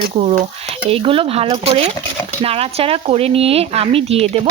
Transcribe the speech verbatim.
গুঁড়ো। এইগুলো ভালো করে নাড়াচাড়া করে নিয়ে আমি দিয়ে দেব